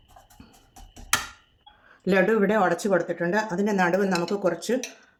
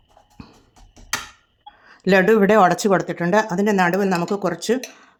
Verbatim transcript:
ലഡു ഇവിടെ ഉടച്ചു കൊടുത്തിട്ടുണ്ട്. അതിൻ്റെ നടുവിൽ നമുക്ക് കുറച്ച്